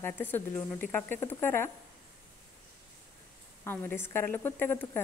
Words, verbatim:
ගත සුදු ලුණු ටිකක් එකතු කරා. අමරිස් කරලකුත් එකතු කරා.